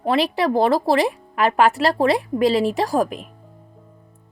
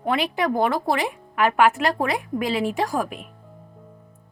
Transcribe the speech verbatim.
অনেকটা বড় করে আর পাতলা করে বেলে নিতে হবে।